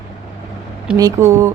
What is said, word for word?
మీకు